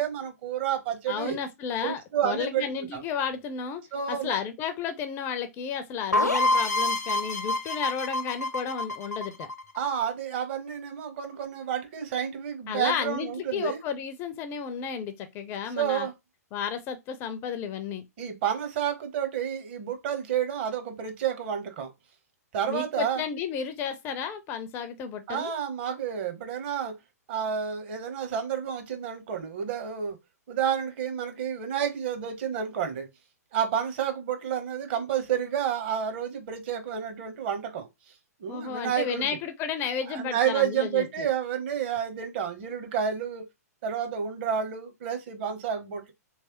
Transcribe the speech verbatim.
మన కూర, పచ్చడి అవునసల పులుసు అన్నీ కూరలకన్నిట్లికి పెట్టుకుంటాం. వాడుతున్నాం. సో అసలు అరిటాకులో తిన్న వాళ్ళకి అసలు అరుగుదల ప్రాబ్లమ్స్ కానీ, జుట్టు నెరవడం కానీ కూడా ఉం ఉండదుట. ఆ! అది అవన్నీనేమో కొన్ని కొన్ని వాటికి సైంటిఫిక్ అలా బ్యాక్‌గ్రౌండ్ అన్నిట్లికి ఉంటుంది. ఒక్కో రీజన్స్ అనేవి ఉన్నాయండి చక్కగా. సో, మన వారసత్వ సంపదలివన్నీ. ఈ పనసాకుతోటి ఈ బుట్టలు చేయడం అదొక ప్రత్యేక వంటకం. మీకు తర్వాత వచ్చండి? మీరు చేస్తారా పనసాగుతో ఆ! బుట్టలు? మాకు ఎప్పుడైనా ఆహ్, ఏదైనా సందర్భం వచ్చిందనుకోండి. ఉదా ఉదాహరణకి మనకి వినాయక చవితి వచ్చిందనుకోండి. ఆ పనసాకు బుట్టలనేది కంపల్సరీగా ఆ రోజు ప్రత్యేకమైనటువంటి వంటకం. హ్మ్. ఓహో! అంటే వినాయకుడికి వినాయకుడికి కూడా నైవేద్యం ఆహ్, పెడతారు అందులో నైవేద్యం పెట్టి చేసి. అవన్నీ ఆహ్, తింటాం. జీలుడికాయలు, తర్వాత ఉండ్రాళ్ళు ప్లస్ ఈ పనసాకు బుట్టలు.